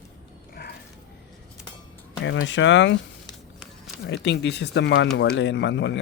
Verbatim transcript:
Meron siyang, I think this is the manual. Ayan, manual nga.